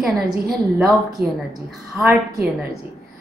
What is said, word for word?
Energy है love की energy, heart की एनर्जी।